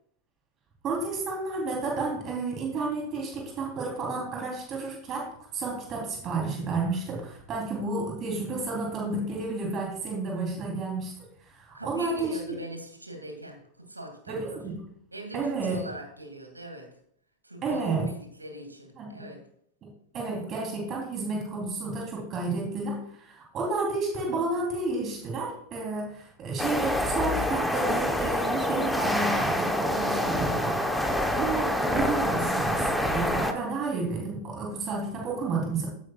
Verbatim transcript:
Protestanlarla da ben e, internette işte kitapları falan araştırırken kutsal kitap siparişi vermiştim. Belki bu tecrübe sana tanıdık gelebilir. Belki senin de başına gelmiştir. Ha, Onlar da işte geliyordu ben İsviçre'deyken kutsal öyle kitaplar. mi? Evde posta Evet, olarak geliyordu, evet. Türkler evet. bildikleri için. Evet. Evet, gerçekten hizmet konusunda çok gayretliler. Onlar da işte bağlantıya geçtiler. Ee, şeyde kutsal kitapların e, müşteriden arkadaşlarıyla bunu okur musunuz dediler. Ben de hayır dedim. O kutsal kitap okumadım zaten.